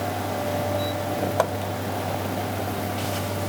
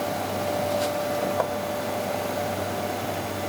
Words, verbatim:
(no speech)